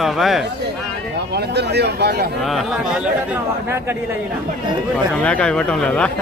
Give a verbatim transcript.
మేక ఇవ్వటం లేదా?